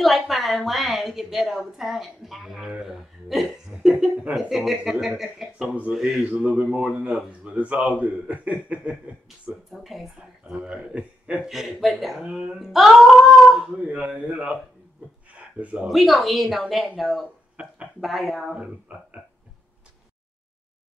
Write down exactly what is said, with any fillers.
Like fine wine, it get better over time. Yeah. yeah. Some are aged a little bit more than others, but it's all good. So, it's okay, sir. All right. But no. Oh! You know, it's all we gonna end on that note. Bye, y'all.